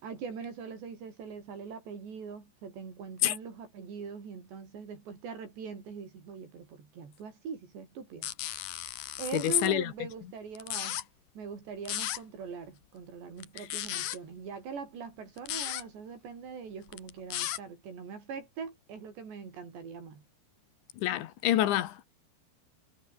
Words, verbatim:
Aquí en Venezuela se dice, se le sale el apellido, se te encuentran los apellidos y entonces después te arrepientes y dices, oye, pero ¿por qué actúa así si soy estúpida? Se le sale el apellido. Me gustaría más, me gustaría más controlar, controlar mis propias emociones, ya que la, las personas, bueno, eso depende de ellos como quieran estar, que no me afecte es lo que me encantaría más. Claro, es verdad.